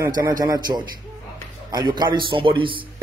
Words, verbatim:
China church and you carry somebody's